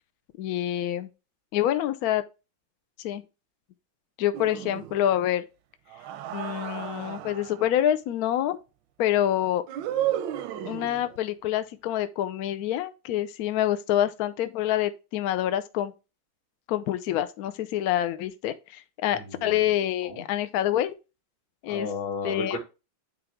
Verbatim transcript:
Y y bueno, o sea, sí. Yo, por ejemplo, a ver, mm, pues de superhéroes no, pero una película así como de comedia que sí me gustó bastante fue la de Timadoras com compulsivas, no sé si la viste. Ah, Mm, sale no. Anne Hathaway, Ah, este, ¿de qué?